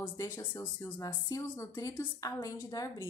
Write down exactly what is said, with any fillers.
Deixa seus fios macios, nutridos, além de dar brilho.